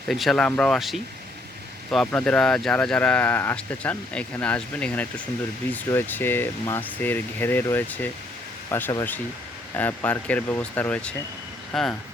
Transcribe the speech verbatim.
তো ইনশাল্লাহ আমরাও আসি। তো আপনারা যারা যারা আসতে চান এখানে আসবেন। এখানে একটা সুন্দর ব্রিজ রয়েছে, মাছের ঘেরে রয়েছে, পাশাপাশি পার্কের ব্যবস্থা রয়েছে। হ্যাঁ।